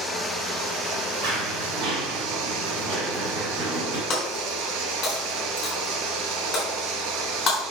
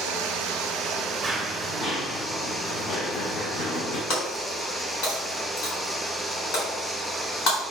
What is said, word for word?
(no speech)